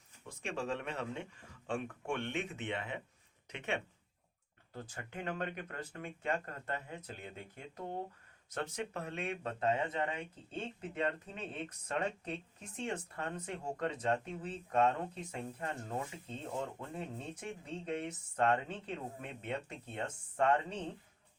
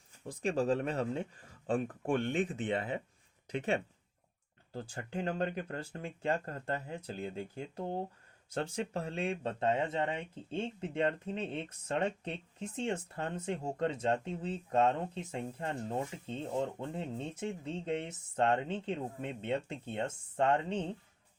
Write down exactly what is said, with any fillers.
उसके बगल में हमने अंक को लिख दिया है। ठीक है, तो छठे नंबर के प्रश्न में क्या कहता है, चलिए देखिए। तो सबसे पहले बताया जा रहा है कि एक विद्यार्थी ने एक सड़क के किसी स्थान से होकर जाती हुई कारों की संख्या नोट की और उन्हें नीचे दी गई सारणी के रूप में व्यक्त किया। सारणी